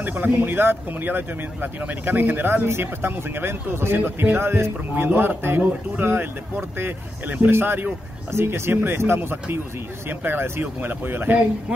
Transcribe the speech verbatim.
Con la comunidad, comunidad latinoamericana en general, siempre estamos en eventos, haciendo actividades, promoviendo arte, cultura, el deporte, el empresario, así que siempre estamos activos y siempre agradecidos con el apoyo de la gente.